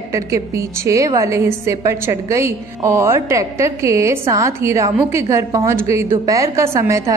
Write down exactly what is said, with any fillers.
Tractor के पीछे वाले हिस्से पर चढ़ गई और ट्रैक्टर के साथ ही रामू के घर पहुंच गई। दोपहर का समय था।